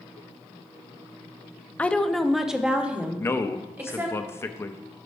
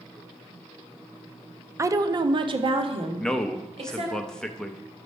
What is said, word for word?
I don't know much about him. No, except... said Blood thickly.